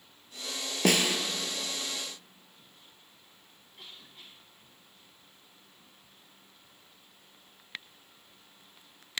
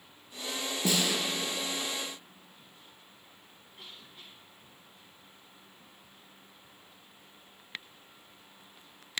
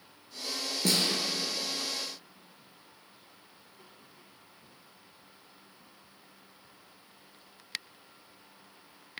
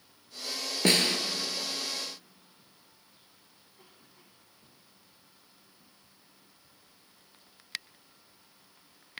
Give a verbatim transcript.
(no speech)